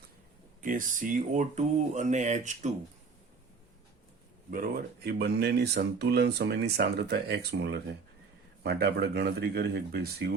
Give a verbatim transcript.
કે C O two અને H two બરોબર એ બંનેની સંતુલન સમયની સાંદ્રતા એક્સ મોલર છે, માટે આપણે ગણતરી કરી છે કે ભાઈ સી